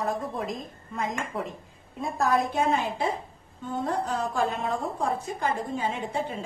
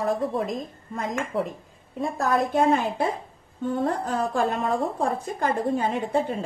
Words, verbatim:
മുളക് പൊടി, മല്ലിപ്പൊടി, പിന്നെ താളിക്കാനായിട്ട് മൂന്ന് കൊല്ലമുളകും കുറച്ച് കടുകും ഞാൻ എടുത്തിട്ടുണ്ട്.